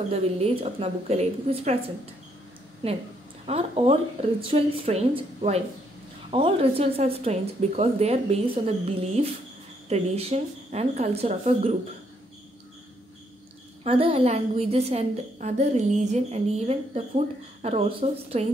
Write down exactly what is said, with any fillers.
of the village of Nabu Khalid is present. Then, are all rituals strange? Why? All rituals are strange because they are based on the belief, tradition and culture of a group. Other languages and other religion and even the food are also strange